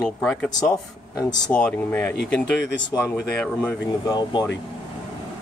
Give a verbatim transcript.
brackets off and sliding them out. You can do this one without removing the valve body.